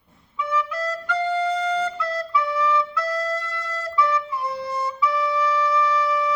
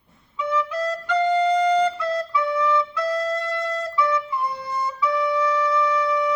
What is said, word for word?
(no speech)